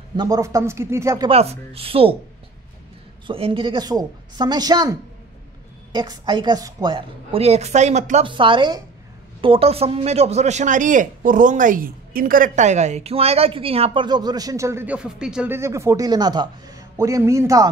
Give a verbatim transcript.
Number of terms कितनी थी आपके पास, सौ, सो एन की जगह सौ, समेशन एक्स आई का स्क्वायर, और ये एक्स आई मतलब सारे टोटल सम में जो ऑब्जर्वेशन आ रही है वो रॉन्ग आएगी, इनकरेक्ट आएगा। ये क्यों आएगा, क्योंकि यहाँ पर जो ऑब्जर्वेशन चल रही थी वो फिफ्टी चल रही थी, जबकि फोर्टी लेना था, और ये मीन था,